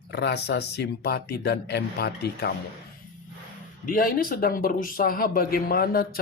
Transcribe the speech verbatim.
rasa simpati dan empati kamu. Dia ini sedang berusaha bagaimana